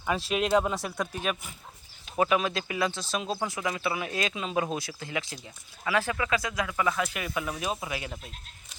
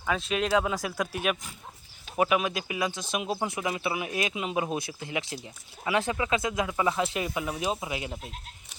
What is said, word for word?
आणि शेळी गाभण असेल तर तिच्या पोटामध्ये पिल्लांचं संगोपन सुद्धा मित्रांनो एक नंबर होऊ शकतं, हे लक्षात घ्या. आणि अशा प्रकारचा झाडपाला हा शेळीपालनामध्ये वापरला गेला पाहिजे.